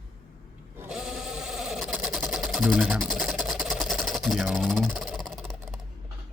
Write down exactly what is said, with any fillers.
ดูนะครับเดี๋ยว